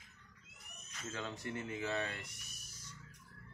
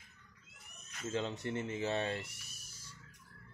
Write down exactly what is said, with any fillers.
di dalam sini nih guys.